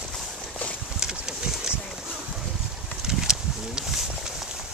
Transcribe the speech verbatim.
Just gonna leave this hanging.